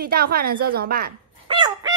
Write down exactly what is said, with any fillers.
自己带换了之后怎么办？